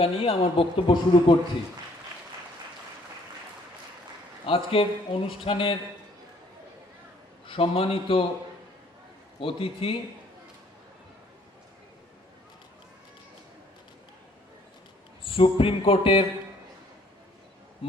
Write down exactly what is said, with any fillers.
জানিয়ে আমার বক্তব্য শুরু করছি। আজকের অনুষ্ঠানের সম্মানিত অতিথি, সুপ্রিম কোর্টের